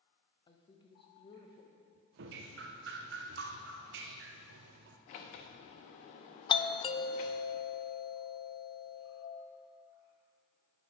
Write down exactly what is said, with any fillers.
I think it's beautiful.